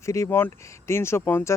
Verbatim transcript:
Fremont তিনশো পঞ্চাশ